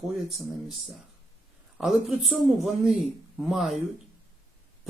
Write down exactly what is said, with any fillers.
кояться на місцях. Але при цьому вони мають